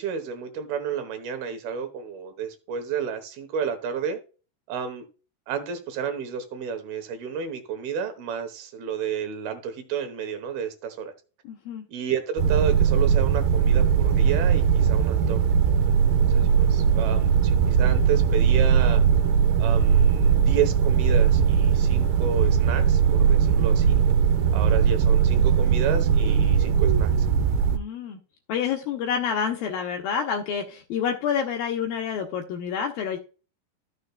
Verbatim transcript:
Desde muy temprano en la mañana y salgo como después de las cinco de la tarde. Am, antes, pues, eran mis dos comidas, mi desayuno y mi comida, más lo del antojito en medio, ¿no?, de estas horas. Ujú. Y he tratado de que solo sea una comida por día y quizá un antojo. Entonces, pues, am, si quizá antes pedía, am, diez comidas y cinco snacks, por decirlo así, ahora ya son cinco comidas y cinco snacks. Mm. Oye, ese es un gran avance, la verdad, aunque igual puede haber ahí un área de oportunidad, pero